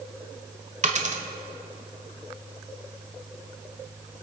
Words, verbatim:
(no speech)